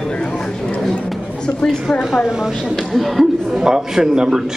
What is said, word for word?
So please clarify the motion. Option number two.